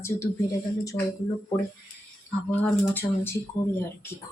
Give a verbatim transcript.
যেহেতু বেড়ে গেল জলগুলো পরে আবার মোছামুছি করি আর কি।